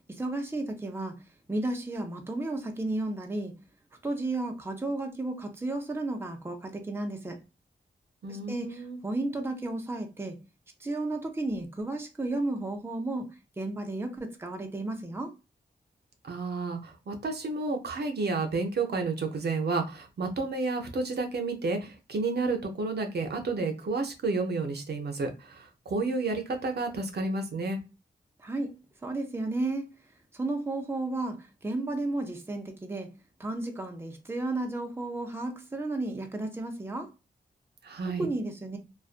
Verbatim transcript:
忙しい時は見出しやまとめを先に読んだり、太字や箇条書きを活用するのが効果的なんです。うーそして、ん。ポイントだけ押さえて、必要な時に詳しく読む方法も現場でよく使われていますよ。ああ、私も会議や勉強会の直前はまとめや太字だけ見て気になるところだけ後で詳しく読むようにしています。こういうやり方が助かりますね。はい、そうですよね。その方法は現場でも実践的で、短時間で必要な情報を把握するのに役立ちますよ。特はい。にですね、